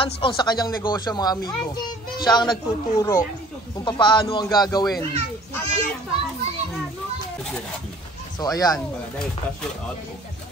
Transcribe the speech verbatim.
Hands-on sa kanyang negosyo mga amigo. Siya ang nagtuturo kung paano ang gagawin. Hmm. So ayan.